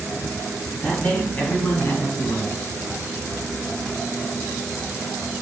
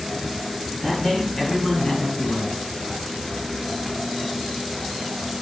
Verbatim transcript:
That day, everyone met at the well.